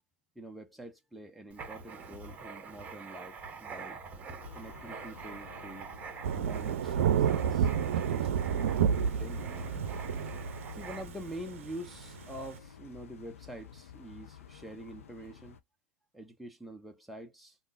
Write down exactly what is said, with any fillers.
You know, websites play an important role in modern life by connecting people to knowledge, business, education, and entertainment. See, one of the main use of you know the websites is sharing information. Educational websites